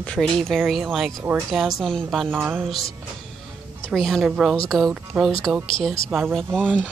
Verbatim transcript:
Pretty Very Like Orgasm by NARS. three hundred Rose Gold Rose Gold Kiss by Revlon.